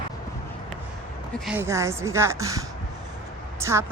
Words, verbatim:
Okay, guys, we got top